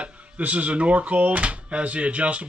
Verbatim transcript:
This is a Norcold, has the adjustable